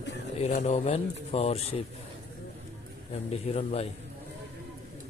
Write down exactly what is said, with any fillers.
Iran women পাওয়ারশিপ MD Hiran ভাই।